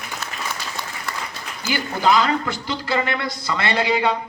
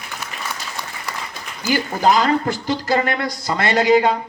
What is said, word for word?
ये उदाहरण प्रस्तुत करने में समय लगेगा,